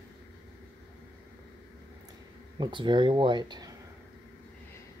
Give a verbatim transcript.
Looks very white.